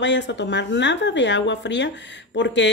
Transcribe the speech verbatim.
vayas a tomar nada de agua fría porque